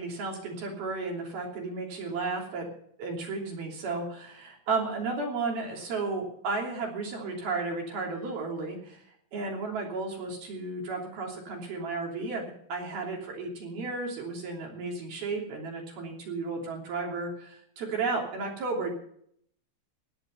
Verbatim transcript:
He sounds contemporary, and the fact that he makes you laugh, that intrigues me. So um, another one, so I have recently retired. I retired a little early, and one of my goals was to drive across the country in my R V. I, I had it for eighteen years. It was in amazing shape, and then a twenty-two-year-old drunk driver took it out in October.